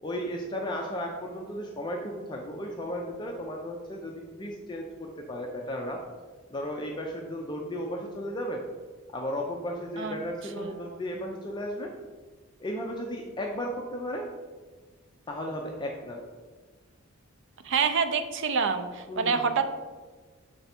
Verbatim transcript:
ওই স্টাফে আসার আগ পর্যন্ত যে সময়টুকু থাকবে ওই সময়ের ভিতরে তোমাকে হচ্ছে যদি ব্রিজ চেঞ্জ করতে পারে ব্যাটাররা, ধরো এই পাশের দৌড় দিয়ে ও পাশে চলে যাবে, আবার অপর পাশে যে ব্যাটার ছিল দৌড় দিয়ে এই পাশে চলে আসবে, এইভাবে যদি একবার করতে পারে তাহলে হবে এক রান। হ্যাঁ হ্যাঁ দেখছিলাম, মানে হঠাৎ